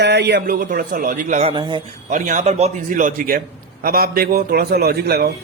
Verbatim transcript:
ये हम लोग को थोड़ा सा लॉजिक लगाना है और यहाँ पर बहुत इजी लॉजिक है। अब आप देखो, थोड़ा सा लॉजिक लगाओ।